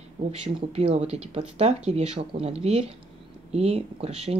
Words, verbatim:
В общем, купила вот эти подставки, вешалку на дверь и украшения